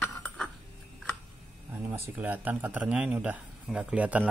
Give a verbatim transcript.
Nah, ini masih kelihatan cutternya, ini udah nggak kelihatan lagi.